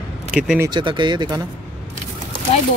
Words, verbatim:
कितने नीचे तक है ये दिखाना? भाई